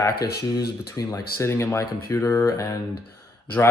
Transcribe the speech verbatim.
back issues between like sitting in my computer and driving